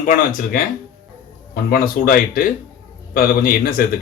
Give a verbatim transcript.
மண்பானை வச்சுருக்கேன். மண்பானை சூடாகிட்டு இப்போ அதில் கொஞ்சம் எண்ணெய் சேர்த்துக்கலாம்.